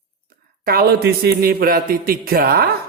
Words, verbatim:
Kalau di sini berarti tiga.